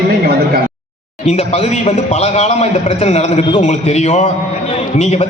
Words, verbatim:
இங்க வந்திருக்காங்க. இந்த பகுதி வந்து பல காலமா இந்த பிரச்சனை நடந்துகிட்டு இருக்கு, உங்களுக்கு தெரியும். நீங்க